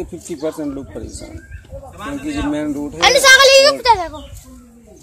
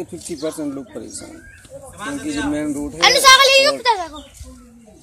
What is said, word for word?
fifty percent लोग परेशान क्योंकि जो मेन रोड है